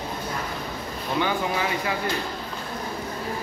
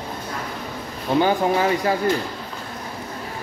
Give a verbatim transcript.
我们要从哪里下去？